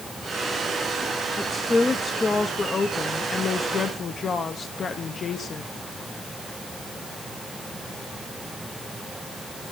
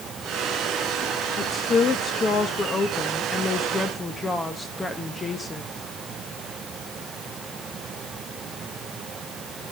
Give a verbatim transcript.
But still its jaws were open, and those dreadful jaws threatened Jason.